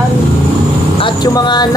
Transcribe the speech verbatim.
At yung mga